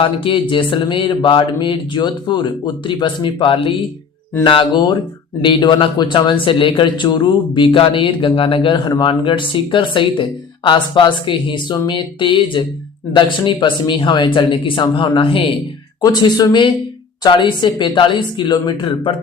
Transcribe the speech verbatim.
के जैसलमेर, बाड़मेर, जोधपुर, उत्तरी पश्चिमी पाली, नागौर, डीडवाना, कोचावन से लेकर चूरू, बीकानेर, गंगानगर, हनुमानगढ़, सीकर सहित आसपास के हिस्सों में तेज दक्षिणी पश्चिमी हवाएं चलने की संभावना है। कुछ हिस्सों में चालीस से पैंतालीस किलोमीटर प्रति